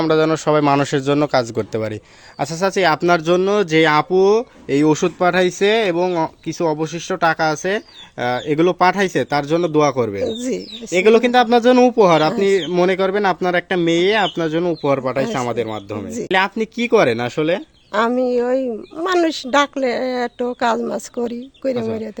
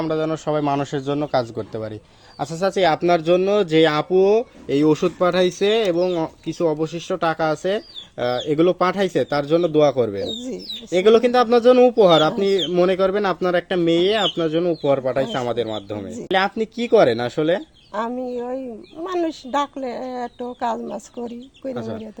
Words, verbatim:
আমরা যেন সবাই মানুষের জন্য কাজ করতে পারি। আচ্ছা চাচি, আপনার জন্য যে আপু এই ওষুধ পাঠাইছে এবং কিছু অবশিষ্ট টাকা আছে এগুলো পাঠাইছে, তার জন্য দোয়া করবেন। এগুলো কিন্তু আপনার জন্য উপহার, আপনি মনে করবেন আপনার একটা মেয়ে আপনার জন্য উপহার পাঠাইছে আমাদের মাধ্যমে। আপনি কি করেন আসলে? আমি ওই মানুষ ডাকলে একটু কাজ মাছ করি।